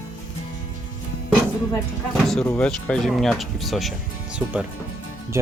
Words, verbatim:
Suróweczka. Suróweczka i ziemniaczki w sosie. Super.